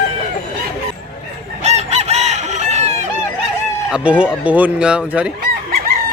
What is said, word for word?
Abuho abuhon nga unsa ni?